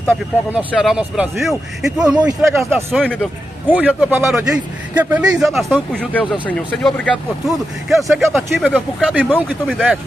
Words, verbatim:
da pipoca, nosso Ceará, nosso Brasil. Em tuas mãos entrega as nações, meu Deus, cuja tua palavra diz que é feliz a nação cujo Deus é o Senhor. Senhor, obrigado por tudo. Quero ser grato a ti, meu Deus, por cada irmão que tu me deste.